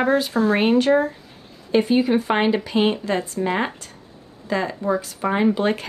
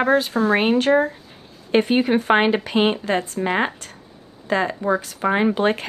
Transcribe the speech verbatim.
rubbers from Ranger. If you can find a paint that's matte, that works fine. Blick